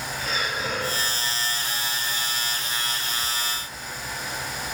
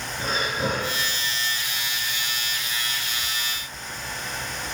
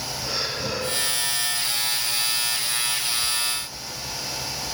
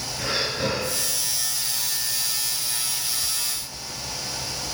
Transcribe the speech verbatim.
(no speech)